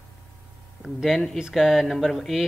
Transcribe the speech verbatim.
then इसका number A